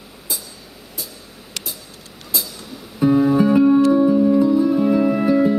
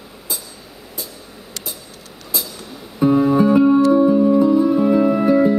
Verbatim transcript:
(no speech)